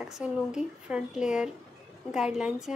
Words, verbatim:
Section लूँगी। Front layer guideline से